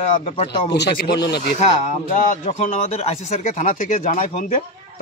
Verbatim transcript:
ব্যাপারটা অবগত ছিল। হ্যাঁ, আমরা যখন আমাদের আইসি স্যারকে থানা থেকে জানাই ফোন দিয়ে